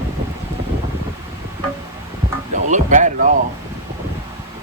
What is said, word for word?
Don't look bad at all.